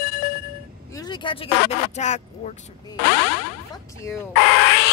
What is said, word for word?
Usually catching a mini attack works for me. Fuck you.